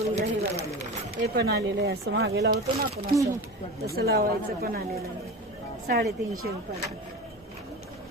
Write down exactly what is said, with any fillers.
हे बघा, हे पण आलेलं आहे, असं मागे लावतो ना आपण असं, तसं लावायचं पण आलेलं आहे, साडेतीनशे रुपये.